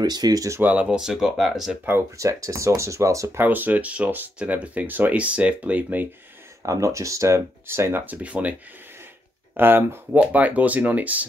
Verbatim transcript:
it's fused as well. I've also got that as a power protector source as well. So power surge sourced and everything. So it is safe, believe me. I'm not just um, saying that to be funny. Um, Wattbike goes in on its